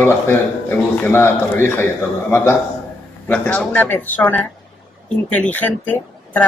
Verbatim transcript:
va a hacer evolucionar a Torrevieja y a Torredemata gracias a una persona inteligente,